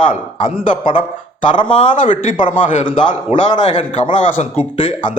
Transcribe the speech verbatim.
அந்த படம் தரமான வெற்றி படமாக இருந்தால் உலகநாயகன் கமலஹாசன் கூப்பிட்டு அந்த